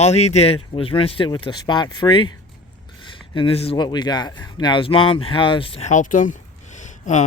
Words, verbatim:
All he did was rinsed it with the spot free, and this is what we got. Now his mom has helped him